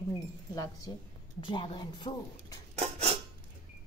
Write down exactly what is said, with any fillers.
লাগছে dragon fruit.